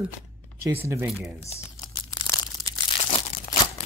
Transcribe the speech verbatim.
Jason Dominguez.